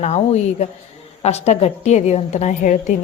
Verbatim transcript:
ನಾವು ಈಗ ಅಷ್ಟ ಗಟ್ಟಿ ಅದೀವಿ ಅಂತ ನಾನು ಹೇಳ್ತೀನಿ.